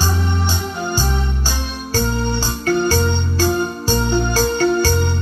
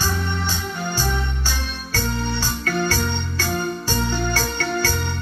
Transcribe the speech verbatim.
(no speech)